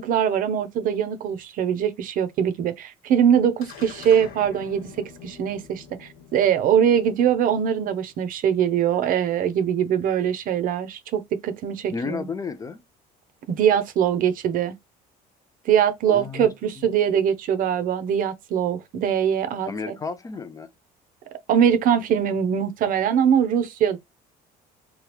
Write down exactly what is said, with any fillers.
var ama ortada yanık oluşturabilecek bir şey yok gibi gibi. Filmde dokuz kişi, pardon yedi sekiz kişi neyse işte e, oraya gidiyor ve onların da başına bir şey geliyor e, gibi gibi böyle şeyler çok dikkatimi Filmin çekiyor. adı neydi? Dyatlov geçidi. Dyatlov Ha, Köprüsü diye de geçiyor galiba. Dyatlov, D Y A T. Amerikan filmi mi? Amerikan filmi muhtemelen ama Rusya